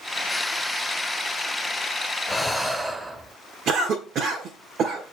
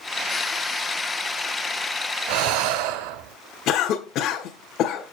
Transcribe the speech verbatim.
(no speech)